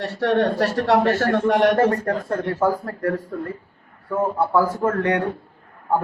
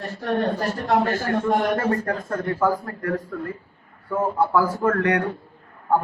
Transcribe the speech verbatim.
Test test competition మీకు తెలుస్తుంది, pulse మీకు తెలుస్తుంది. సో ఆ పల్స్ కూడా లేదు.